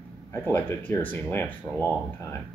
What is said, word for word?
I collected kerosene lamps for a long time.